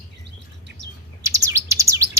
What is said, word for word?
(no speech)